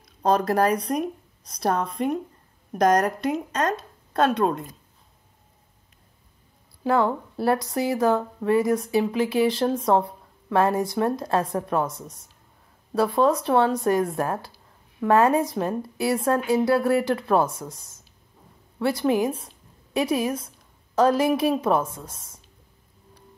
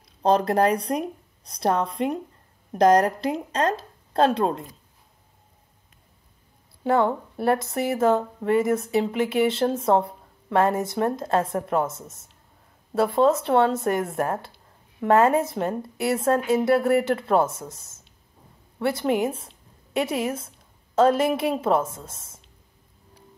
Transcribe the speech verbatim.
organizing, staffing, directing and controlling. Now let's see the various implications of management as a process. The first one says that management is an integrated process, which means it is a linking process.